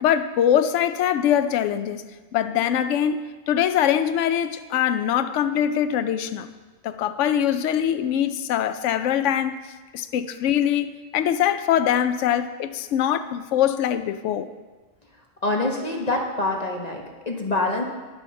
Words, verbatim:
But both sides have their challenges. But then again, today's arranged marriage are not completely traditional. The couple usually meets uh, several times, speaks freely, and decide for themselves. It's not forced like before. Honestly, that part I like. It's balance.